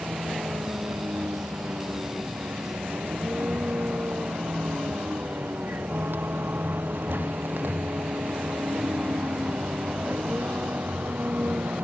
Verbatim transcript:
(no speech)